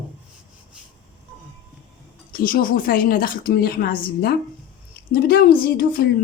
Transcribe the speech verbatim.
كي نشوفوا الفرينه دخلت مليح مع الزبده، نبداو نزيدو في